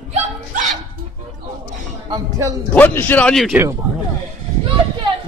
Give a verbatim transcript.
I'm telling you. Putting shit on YouTube.